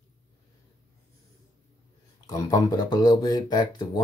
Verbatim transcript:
Gonna pump it up a little bit, back to one.